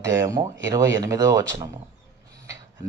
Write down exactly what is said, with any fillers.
అధ్యాయము ఇరవై ఎనిమిదవ వచనము.